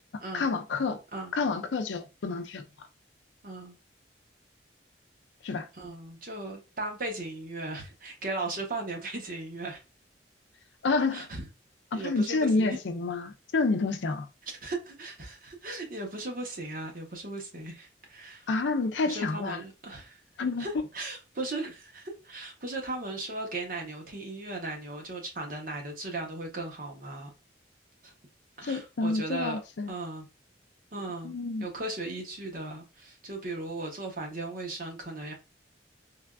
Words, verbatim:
看嗯网课，嗯看网课就不能停了，嗯是吧？嗯，就当背景音乐，给老师放点背景音乐，啊啊，也不你是不行，这你也行吗？这你都行也不是不行啊，也不是不行，啊？你太不是强了。他们，不是不是他们说给奶牛听音乐，奶牛就产的奶的质量都会更好吗？这我嗯，这倒觉得，是。嗯嗯，嗯有科学依据的。就比如我做房间卫生，可能